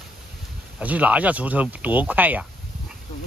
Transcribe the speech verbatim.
而且那家锄头多快呀！